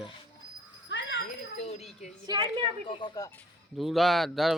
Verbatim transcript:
दूल्हा